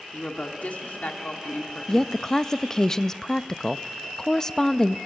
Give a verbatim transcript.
You are both distance backhaul and in-person. Yet the classification's practical, corresponding